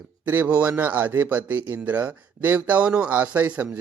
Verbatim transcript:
ત્રિભુવનના આધિપતિ ઇન્દ્ર દેવતાઓનો આશય સમજે